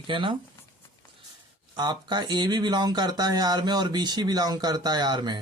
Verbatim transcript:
ठीक है ना। आपका ए भी बिलोंग करता है आर में और बी सी बिलोंग करता है आर में।